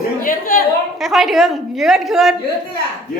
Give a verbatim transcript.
ค่อยๆดึงยืนขึ้นยืนนี่แหละ